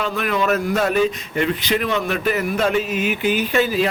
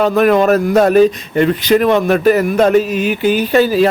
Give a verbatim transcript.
അന്ന് ഞാൻ എന്തായാലും എവിക്ഷന് വന്നിട്ട് എന്തായാലും ഈ ഈ കഴിഞ്ഞ